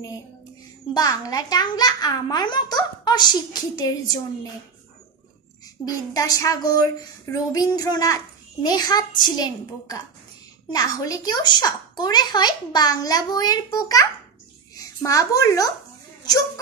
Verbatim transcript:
বাংলা টাংলা আমার মতো অশিক্ষিতের জন্যে। বিদ্যাসাগর, রবীন্দ্রনাথ, নেহাত ছিলেন বোকা, না হলে কেউ শখ করে হয় বাংলা বইয়ের পোকা। মা বলল, চুপ